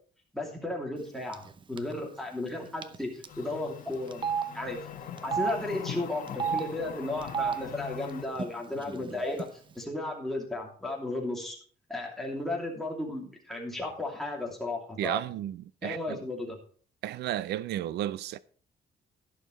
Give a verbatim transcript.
بس فرقه من غير دفاع، من غير من غير حد يدور الكوره، يعني حسيتها فرقه شوط اكتر، كل فرقه اللي هو احنا فرقه جامده عندنا اجمل لعيبه بس بنلعب من غير دفاع، بنلعب من غير نص. آه المدرب برضو يعني مش اقوى حاجه الصراحه. ف يا عم ايه رايك في احنا الموضوع ده؟ احنا يا ابني والله بص،